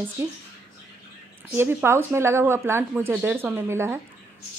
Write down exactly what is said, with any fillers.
इसकी। ये भी पाउच में लगा हुआ प्लांट मुझे डेढ़ सौ में मिला है।